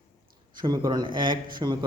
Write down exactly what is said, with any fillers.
সমীকরণ এক, সমীকরণ